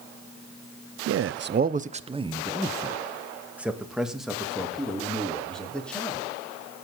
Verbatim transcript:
Yes, all was explained, everything, except the presence of the torpedo in the waters of the channel.